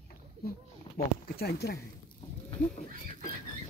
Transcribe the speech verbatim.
Bỏ cái chai cái này